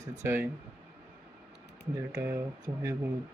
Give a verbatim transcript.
চাই, যেটা খুবই গুরুত্ব।